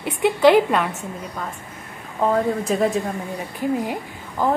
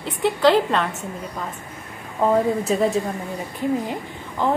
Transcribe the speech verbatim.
इसके कई प्लांट्स हैं मेरे पास और वो जगह जगह मैंने रखे हुए हैं। और